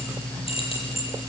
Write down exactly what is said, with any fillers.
(no speech)